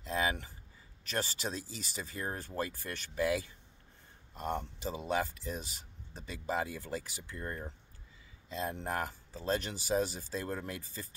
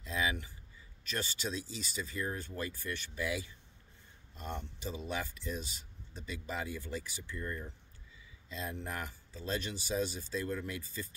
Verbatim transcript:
And just to the east of here is Whitefish Bay. Um, to the left is the big body of Lake Superior. And uh, the legend says if they would have made fifty